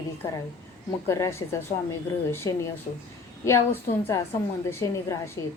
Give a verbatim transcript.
करावी. मकर राशीचा स्वामी ग्रह शनी असो. या वस्तूंचा संबंध शनी ग्रहाशी